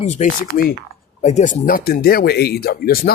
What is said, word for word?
He's basically like there's nothing there with A E W. There's nothing.